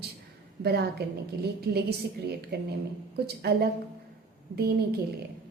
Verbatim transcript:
बड़ा करने के लिए, एक लेगेसी क्रिएट करने में, कुछ अलग देने के लिए।